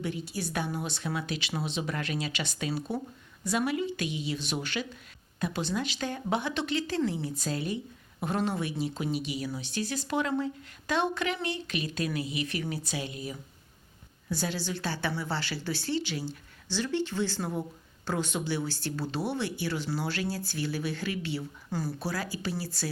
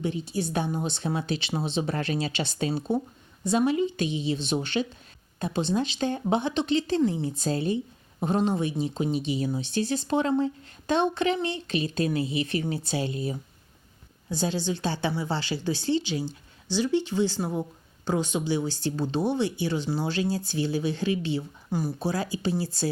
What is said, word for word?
Виберіть із даного схематичного зображення частинку, замалюйте її в зошит та позначте багатоклітинний міцелій, ґроновидні конідієності зі спорами та окремі клітини гіфів міцелію. За результатами ваших досліджень зробіть висновок про особливості будови і розмноження цвілевих грибів, мукора і пеніцилу.